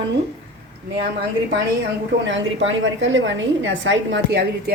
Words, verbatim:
ને આમ આંગળી પાણી અંગૂઠો ને આંગળી પાણીવાળી કરી લેવાની ને આ સાઈડમાંથી આવી રીતે